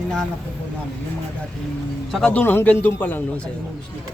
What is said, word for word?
Hinahanap po po namin yung mga dating... Saka doon hanggang doon pa lang, no, sir?